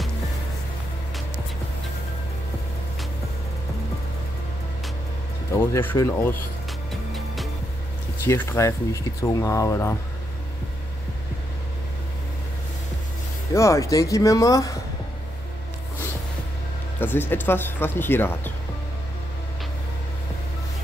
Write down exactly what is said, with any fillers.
Sieht auch sehr schön aus. Die Zierstreifen, die ich gezogen habe da. Ja, ich denke mir mal, das ist etwas, was nicht jeder hat.